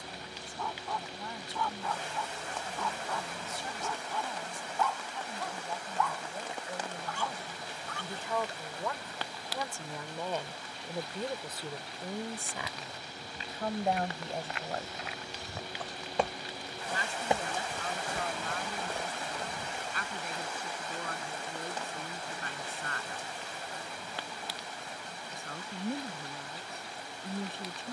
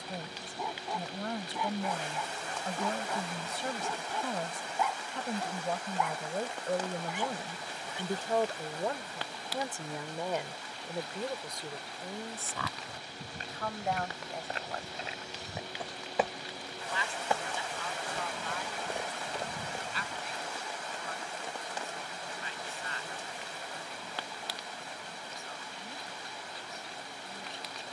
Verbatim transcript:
codes, and it learns one morning a girl who serves its parents happened to be walking by the lake early in the morning and beheld a wonderful, handsome young man in a beautiful suit of green satin come down to the edge of the lake. Last thing the left arm saw after they had shipped aboard the old swing by his side. So he knew how to know it, and he